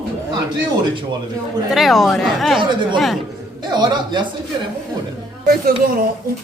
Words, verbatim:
Ah, tre ore ci vuole. Tre ore. Ah, tre ore eh, devo eh. E ora li assaggeremo pure. Queste sono un